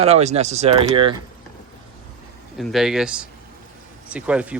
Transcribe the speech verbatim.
Not always necessary here in Vegas. See quite a few